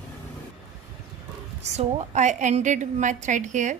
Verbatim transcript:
So I ended my thread here.